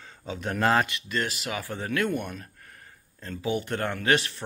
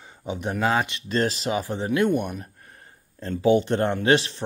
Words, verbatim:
of the notch discs off of the new one and bolted on this front.